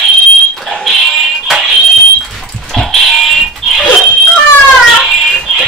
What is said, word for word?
(no speech)